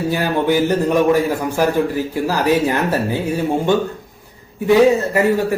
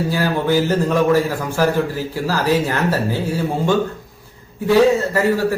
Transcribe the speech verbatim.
ഇങ്ങനെ മൊബൈലിൽ നിങ്ങളെ കൂടെ ഇങ്ങനെ സംസാരിച്ചുകൊണ്ടിരിക്കുന്ന അതേ ഞാൻ തന്നെ ഇതിനു മുമ്പ് ഇതേ കലിയുഗത്തിൽ